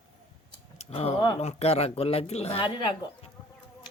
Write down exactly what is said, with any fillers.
ଲଙ୍କା ରାଗ ଲାଗିଲା, ଭାରି ରାଗ।